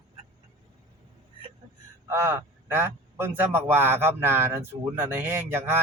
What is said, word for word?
เออนะเบิ่งซะมักว่าครับหน้านั่นศูนย์น่ะในแห้งอยากหา